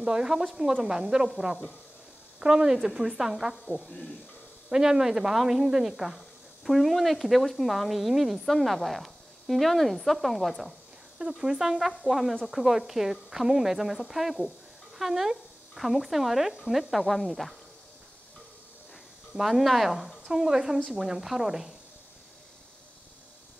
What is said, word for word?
너 하고 싶은 거 좀 만들어 보라고. 그러면 이제 불상 깎고. 왜냐면 이제 마음이 힘드니까. 불문에 기대고 싶은 마음이 이미 있었나 봐요. 인연은 있었던 거죠. 그래서 불상 깎고 하면서 그거 이렇게 감옥 매점에서 팔고 하는 감옥 생활을 보냈다고 합니다. 만나요. 천구백삼십오 년 팔월에.